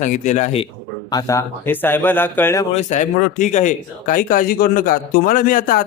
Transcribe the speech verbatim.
सांगितलेलं आहे. आता हे साहेबाला कळल्यामुळे साहेब म्हणतो ठीक आहे, काही काळजी करू नका, तुम्हाला मी आता